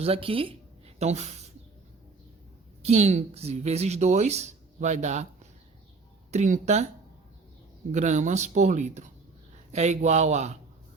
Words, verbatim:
aqui. Então, quinze vezes dois vai dar trinta gramas por litro. É igual a